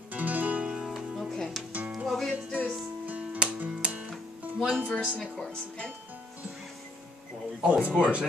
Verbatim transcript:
Okay. What we have to do is one verse and a chorus, okay? Oh, of course.